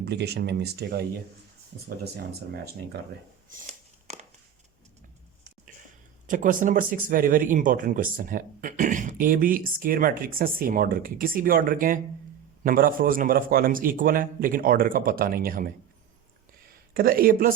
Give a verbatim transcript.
Application में mistake I है, उस वजह से आंसर मैच नहीं कर रहे। Question number six very very important question है। ए बी स्क्वायर मैट्रिक्स हैं सेम ऑर्डर के, किसी भी ऑर्डर के हैं, number of rose number of columns equal है, लेकिन ऑर्डर का पता नहीं है हमें। कहता है ए प्लस